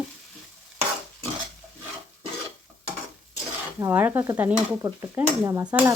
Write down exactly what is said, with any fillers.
நான் வாழைக்காய்க்கு தனியாக உப்பு போட்டுருக்கேன். இந்த மசாலா